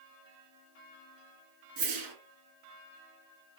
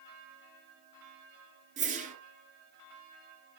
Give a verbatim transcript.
(no speech)